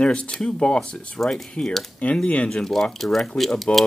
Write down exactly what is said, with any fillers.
There's two bosses right here in the engine block directly above